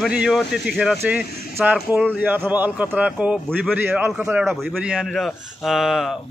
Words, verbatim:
पनि यो त्यतिखेर चाहिँ चारकोल अथवा अलकत्राको भुइँभरि अलकत्रा एउटा भुइँभरि यहाँनिर